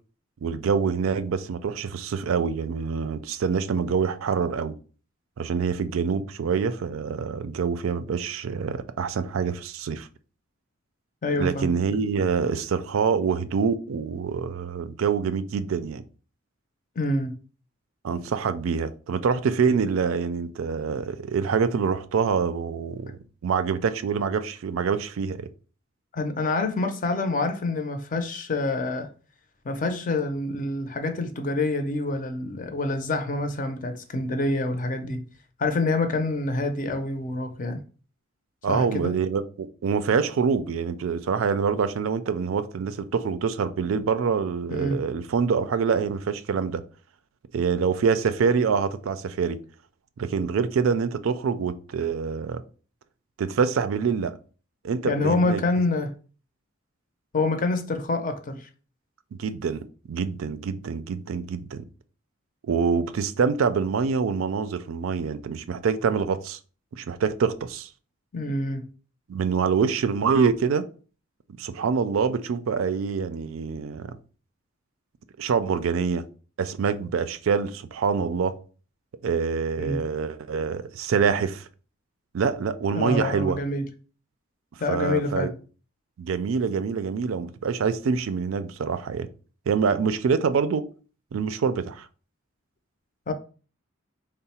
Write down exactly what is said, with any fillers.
والجو هناك، بس ما تروحش في الصيف قوي يعني، ما تستناش لما الجو يحرر قوي، عشان هي في الجنوب شوية، فالجو فيها مبقاش أحسن حاجة في الصيف. ايوه لكن فاهم. هي استرخاء وهدوء وجو جميل جدا يعني. امم. أنصحك بيها. طب أنت رحت فين؟ إلا يعني أنت إيه الحاجات اللي رحتها و- وما عجبتكش، وإيه اللي ما عجبش في... ما عجبكش فيها إيه؟ انا أنا عارف مرسى علم، وعارف ان ما فيهاش آه، ما فيهاش الحاجات التجاريه دي، ولا ال... ولا الزحمه مثلا بتاعت اسكندريه والحاجات دي. عارف ان هي مكان هادي قوي وراقي يعني. صح اه كده؟ وما وما فيهاش خروج يعني بصراحه، يعني برضه عشان لو انت من هواة الناس اللي بتخرج وتسهر بالليل بره امم. الفندق او حاجه، لا هي ما فيهاش الكلام ده. إيه، لو فيها سفاري اه هتطلع سفاري، لكن غير كده ان انت تخرج وتتفسح بالليل لا. انت يعني هو هناك مكان هو مكان استرخاء اكتر. جدا جدا جدا جدا جدا، وبتستمتع بالميه والمناظر في الميه، انت مش محتاج تعمل غطس، مش محتاج تغطس، امم. من على وش الميه كده سبحان الله بتشوف بقى ايه يعني، شعب مرجانيه، اسماك باشكال سبحان الله، آه، آه، السلاحف، لا لا والميه اه اه حلوه. جميل. ف لا جميلة فعلا. فجميله جميله جميله، وما بتبقاش عايز تمشي من هناك بصراحه يعني. هي مع- مشكلتها برضو المشوار بتاعها.